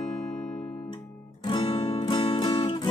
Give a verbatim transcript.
(no speech)